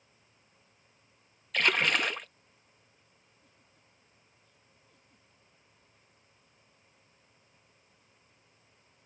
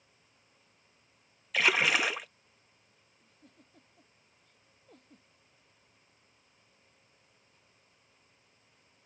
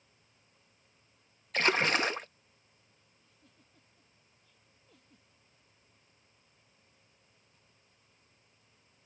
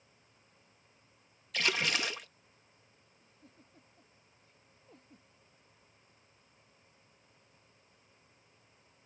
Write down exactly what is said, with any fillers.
(no speech)